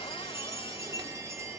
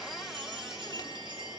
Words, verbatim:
(no speech)